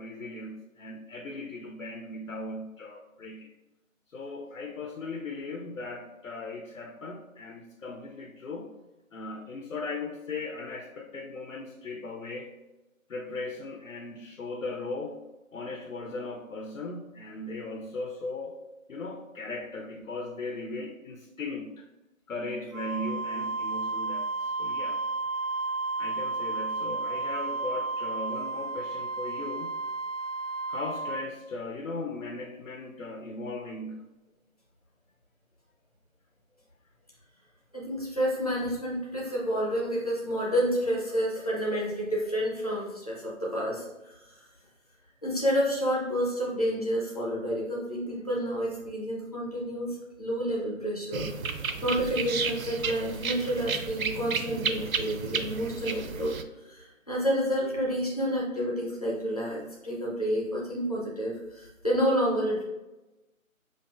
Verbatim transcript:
resilience, and ability to bend without uh, breaking. So I personally believe that uh, it's happened and it's completely true. Uh, in short, I would say unexpected moments strip away preparation and show the raw, honest version of person, and they also show you know character because they reveal instinct, courage, value, and emotional depth. So yeah, I can say that. So I have got uh, one more question for you. How stressed, uh, you know, management uh, evolving? I think stress management is evolving because modern stress is fundamentally different from the stress of the past. Instead of short bursts of dangers followed by recovery, people now experience continuous low level pressure. Notifications such as multitasking, constant connectivity, and emotional overload. As a result, traditional activities like relax, take a break, or think positive, they no longer